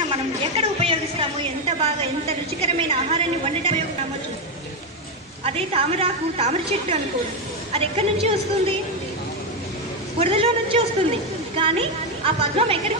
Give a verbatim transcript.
మనం ఎక్కడ ఉపయోగిస్తామో, ఎంత బాగా ఎంత రుచికరమైన ఆహారాన్ని వండటం ఉపయోగిస్తామో చూస్తాం. అదే తామరాకు, తామర చెట్టు అనుకోండి, అది ఎక్కడి నుంచి వస్తుంది? బురదలో నుంచి వస్తుంది. కానీ ఆ పద్మం ఎక్కడికి